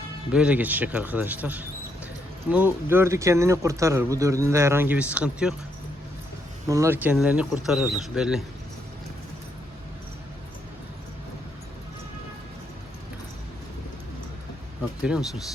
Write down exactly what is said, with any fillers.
Böyle geçecek arkadaşlar. Bu dördü kendini kurtarır. Bu dördünde herhangi bir sıkıntı yok. Bunlar kendilerini kurtarırlar belli. Bak görüyor musunuz?